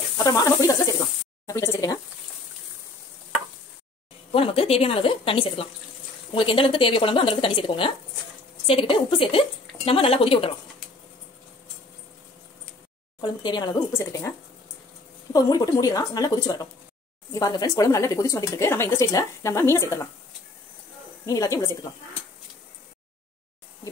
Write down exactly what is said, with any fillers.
அப்புறமா நம்ம புளி கரைசல் சேர்த்துக்கலாம். நான் புளி கரைசல் சேர்த்துக்கிறேன். இப்போ நமக்கு தேவையான அளவு தண்ணி சேர்த்துக்கலாம். உங்களுக்கு எந்த அளவுக்கு தேவையோ குழம்பு அந்த அளவுக்கு தண்ணி சேர்த்துக்கோங்க. சேர்த்துக்கிட்டு உப்பு சேர்த்து நம்ம நல்லா கொதிக்க விட்டுறலாம். குழம்புக்கு தேவையான அளவு உப்பு சேர்த்துட்டேங்க. இப்போ மூடி போட்டு மூடிடலாம். நல்லா கொதிச்சு வரட்டும். இங்க பாருங்க ஃப்ரெண்ட்ஸ், குழம்பு நல்லா கொதிச்சு வந்துட்டு இருக்கு. நம்ம இந்த ஸ்டேஜ்ல நம்ம மீனை சேர்த்துடலாம். மீன் எல்லாத்தையும் உள்ள சேர்த்துக்கலாம்.